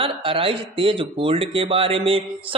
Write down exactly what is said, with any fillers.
arise तेज gold के बारे में